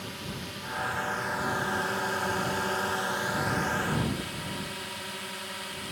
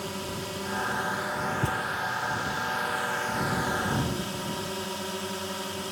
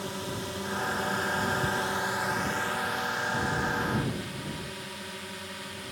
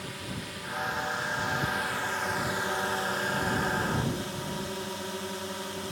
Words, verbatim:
(no speech)